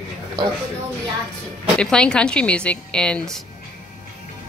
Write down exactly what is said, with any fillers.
Okonomiyaki. They're playing country music and